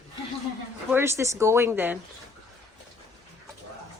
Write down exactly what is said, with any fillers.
Where is this going then?